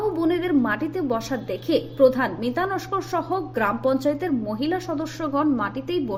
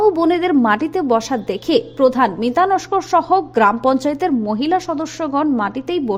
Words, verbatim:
বোনেদের মাটিতে বসা দেখে প্রধান মিতা নস্কর সহ গ্রাম পঞ্চায়েতের মহিলা সদস্যগণ মাটিতেই